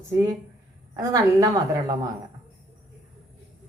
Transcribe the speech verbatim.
അത് നല്ല മധുരമുള്ള മാങ്ങ.